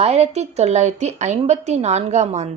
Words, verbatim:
ஆயிரத்தி தொள்ளாயிரத்தி ஐம்பத்தி நான்காம் ஆண்டு